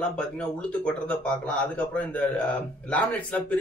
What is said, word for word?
பாத்தீங்கன்னா உளுத்து கொட்டுறத பார்க்கலாம். அதுக்கப்புறம் இந்த லேமினேட்ஸ்லாம்